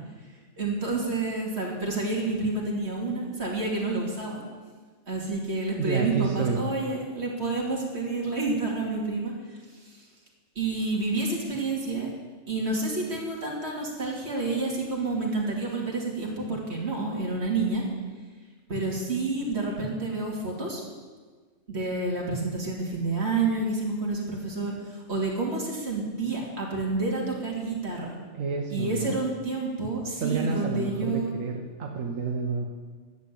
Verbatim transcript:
Entonces, pero sabía que mi prima tenía una, sabía que no la usaba. Así que les pedí a mis papás, oye, ¿le podemos pedir la guitarra a mi prima? Y viví esa experiencia y no sé si tengo tanta nostalgia de ella así como me encantaría volver a ese tiempo, porque no, era una niña. Pero sí, de repente veo fotos de la presentación de fin de año que hicimos con ese profesor, o de cómo se sentía aprender a tocar guitarra. Eso, y ese era un tiempo, sí, donde yo... de querer aprender de nuevo.